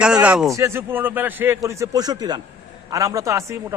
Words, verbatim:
কাছে যাবো। সিরাজপুর পনেরো মেলা সে করেছে পঁয়ষট্টি রান, আর আমরা তো আছি মোটামুটি